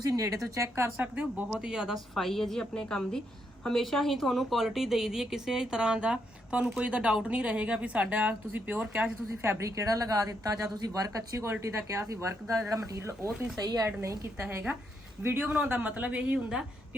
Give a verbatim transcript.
ਤੁਸੀਂ ਨੇੜੇ ਤੋਂ ਚੈੱਕ ਕਰ ਸਕਦੇ ਹੋ। ਬਹੁਤ ਹੀ ਜ਼ਿਆਦਾ ਸਫਾਈ ਹੈ ਜੀ ਆਪਣੇ ਕੰਮ ਦੀ। ਹਮੇਸ਼ਾ ਹੀ ਤੁਹਾਨੂੰ ਕੁਆਲਿਟੀ ਦੇਈਦੀ ਹੈ, ਕਿਸੇ ਤਰ੍ਹਾਂ ਦਾ ਤੁਹਾਨੂੰ ਕੋਈ ਦਾ ਡਾਊਟ ਨਹੀਂ ਰਹੇਗਾ ਵੀ ਸਾਡਾ ਤੁਸੀਂ ਪਿਓਰ ਕਿਹਾ ਸੀ, ਤੁਸੀਂ ਫੈਬਰਿਕ ਕਿਹੜਾ ਲਗਾ ਦਿੱਤਾ, ਜਾਂ ਤੁਸੀਂ ਵਰਕ ਅੱਛੀ ਕੁਆਲਿਟੀ ਦਾ ਕਿਹਾ ਸੀ, ਵਰਕ ਦਾ ਜਿਹੜਾ ਮਟੀਰੀਅਲ ਉਹ ਤੁਸੀਂ ਸਹੀ ਐਡ ਨਹੀਂ ਕੀਤਾ ਹੈਗਾ। ਵੀਡੀਓ ਬਣਾਉਣ ਦਾ ਮਤਲਬ ਇਹੀ ਹੁੰਦਾ